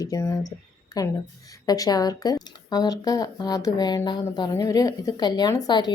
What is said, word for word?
ഇരിക്കുന്നത് കണ്ടു. പക്ഷെ അവർക്ക് അവർക്ക് അത് വേണ്ട എന്ന് പറഞ്ഞ് ഒരു ഇത് കല്യാണ സാരി